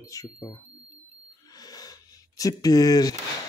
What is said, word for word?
Теперь